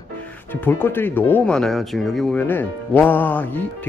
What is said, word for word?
지금 볼 것들이 너무 많아요. 지금 여기 보면은 와, 이